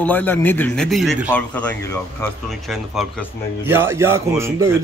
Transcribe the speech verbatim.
Olaylar nedir, ne değildir? Direkt fabrikadan geliyor abi. Castrol'un kendi fabrikasından geliyor. Ya, yağ konusunda öyle.